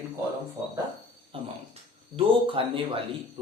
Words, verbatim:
column for the amount. दो खाने वाली